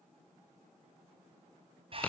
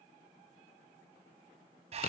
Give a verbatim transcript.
(no speech)